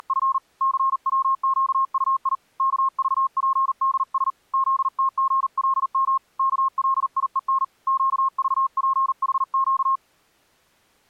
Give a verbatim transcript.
(no speech)